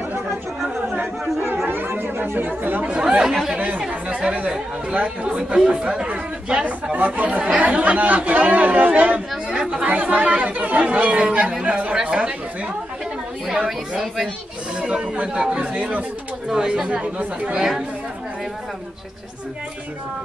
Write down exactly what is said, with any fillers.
Una serie de anclajes, cuentas anclantes, abajo una pequeña ruta, también está otro puente de tres hilos, unos anclajes.